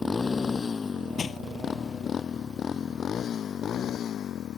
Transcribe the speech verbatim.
(no speech)